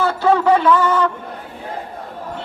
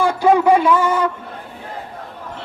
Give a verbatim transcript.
চলবে না।